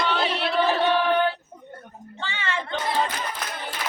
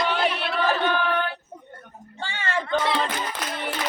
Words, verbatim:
Margot